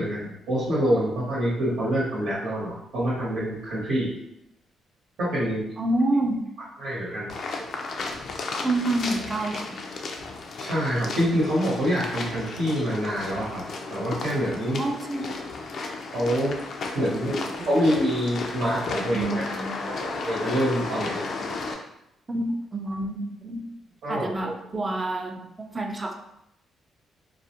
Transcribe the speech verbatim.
โพสต์มาโลนเพราะตอนนี้คือเขาเลิกทำแรปแล้วเนาะเขามาทำเป็นคันทรีก็เป็นปักง่ายเหมือนกันค่อนข้างไกลใช่ครับจริงๆเขาบอกเขาอยากทำคันทรีมานานแล้วครับแต่ว่าแค่เหมือนเขาเหมือนเขามีมีมาของตัวเองเนี่ยเรื่องเอาอาจจะแบบกลัวแฟนคลับ